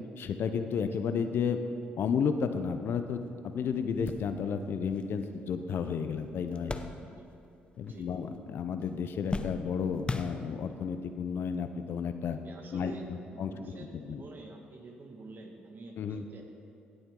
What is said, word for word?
সেটা কিন্তু একেবারেই যে অমূলক তা তো না। আপনারা তো আপনি যদি বিদেশ যান তাহলে আপনি রেমিটেন্স যোদ্ধা হয়ে গেলেন, তাই নয়? আমাদের দেশের একটা বড় অর্থনৈতিক উন্নয়নে আপনি তখন একটা অংশ।